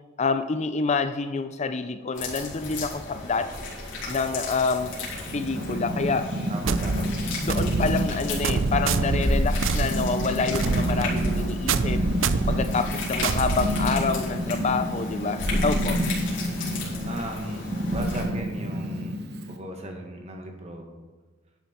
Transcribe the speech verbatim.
um, ini-imagine yung sarili ko na nandun din ako sa plot ng, um, pelikula kaya, um, doon palang ano na, eh, parang nare-relax na, nawawala yung mga maraming iniisip pagkatapos ng mahabang araw ng trabaho, 'di ba? Ikaw po? Um, para sa'kin yung pagbabasa ng libro